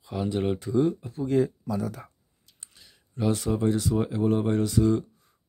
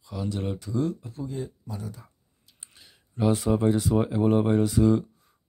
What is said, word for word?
환자를 더 아프게 만든다. 라사 바이러스와 에볼라 바이러스